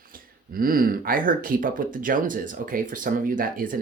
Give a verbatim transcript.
Mm, I heard Keep Up with the Joneses. Okay, for some of you, that is an